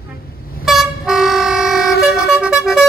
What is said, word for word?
(no speech)